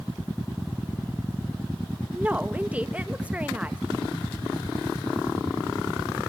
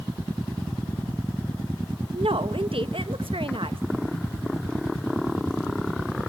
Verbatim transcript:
No, indeed, it looks very nice.